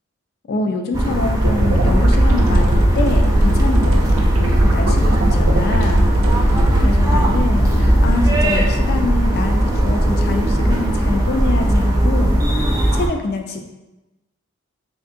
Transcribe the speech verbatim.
어 요즘처럼 좀 영어 시간이 많을 때 괜찮아요. 그 날씨도 좋잖아. 그래서 나는 '아 진짜 이 시간은 나한테 주어진 자유 시간을 잘 보내야지.' 하고 책을 그냥 집